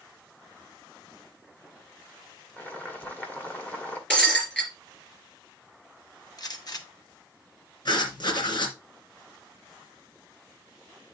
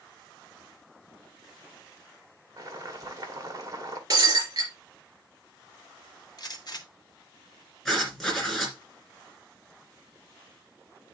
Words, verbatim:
(no speech)